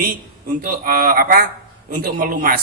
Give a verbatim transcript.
ini untuk uh, apa? Untuk melumasi